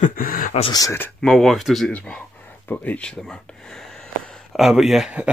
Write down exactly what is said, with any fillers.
As I said, my wife does it as well, but each of them out. Uh, but yeah.